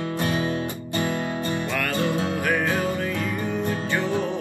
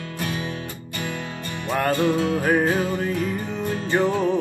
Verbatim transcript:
Why the hell do you enjoy